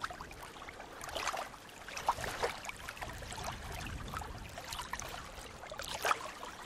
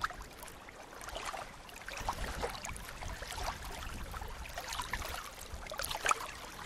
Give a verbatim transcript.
(no speech)